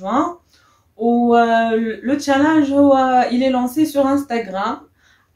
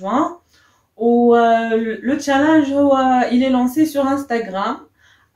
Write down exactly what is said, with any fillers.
juin. Le challenge il est lancé sur Instagram.